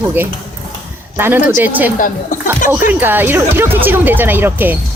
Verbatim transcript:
보게. 나는 도대체 어 그러니까 이렇게, 이렇게 찍으면 되잖아. 이렇게